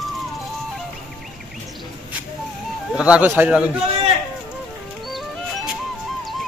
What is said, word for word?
এটা রাখো, সাইডে রাখো।